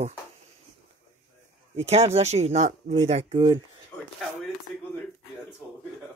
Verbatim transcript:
Your cam's actually not really that good. Oh, I can't wait to tickle their feet. I told them, yeah.